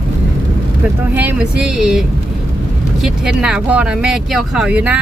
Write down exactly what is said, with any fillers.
เพิ่นต้องแห้งมาสิอีกคิดเห็นหน้าพ่อนะแม่เกี่ยวข้าวอยู่หน้า